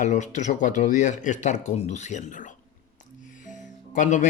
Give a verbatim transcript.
a los tres o cuatro días estar conduciéndolo. Cuando me